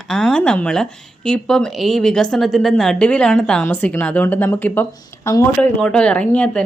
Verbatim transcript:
ആ നമ്മൾ ഇപ്പം ഈ വികസനത്തിൻ്റെ നടുവിലാണ് താമസിക്കുന്നത്. അതുകൊണ്ട് നമുക്കിപ്പം അങ്ങോട്ടോ ഇങ്ങോട്ടോ ഇറങ്ങിയാൽ തന്നെ